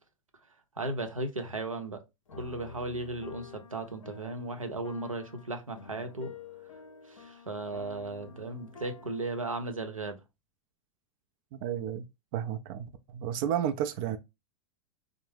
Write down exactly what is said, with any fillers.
عارف بقت حديقة الحيوان بقى، كله بيحاول يغري الأنثى بتاعته، أنت فاهم، واحد أول مرة يشوف لحمة في حياته، ف تمام بتلاقي الكلية بقى عاملة زي الغابة. ايوه، فاهمك. عم. بس ده منتشر يعني.